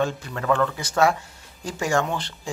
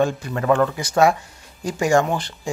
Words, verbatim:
el primer valor que está y pegamos